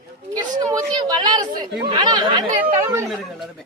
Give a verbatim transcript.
கிருஷ்ணமூர்த்தி வல்லரசு. ஆனா அன்றைய தலைமுறை